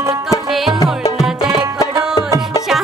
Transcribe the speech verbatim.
(no speech)